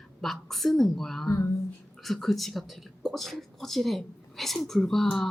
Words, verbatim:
막 쓰는 거야. 음. 그래서 그 지갑 되게 꼬질꼬질해. 회생 불가